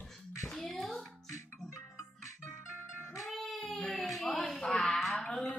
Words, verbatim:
two, three.